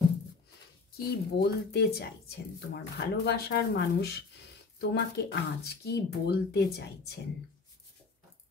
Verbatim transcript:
কি বলতে চাইছেন তোমার ভালোবাসার মানুষ তোমাকে আজ কি বলতে চাইছেন?